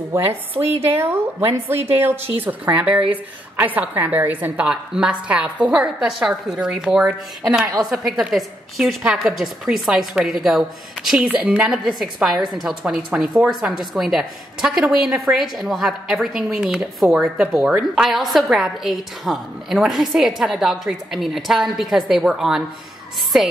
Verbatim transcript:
Wensleydale, Wensleydale cheese with cranberries. I saw cranberries and thought must have for the charcuterie board. And then I also picked up this huge pack of just pre-sliced, ready to go cheese. None of this expires until twenty twenty-four, so I'm just going to tuck it away in the fridge and we'll have everything we need for the board. I also grabbed a ton, and when I say a ton of dog treats, I mean a ton, because they were on sale.